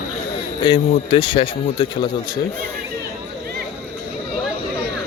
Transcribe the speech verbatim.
এই মুহূর্তে শেষ মুহূর্তে খেলা চলছে।